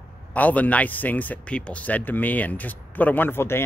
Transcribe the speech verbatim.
all the nice things that people said to me, and just what a wonderful day